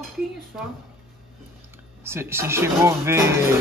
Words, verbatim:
Um pouquinho só. Você chegou a ver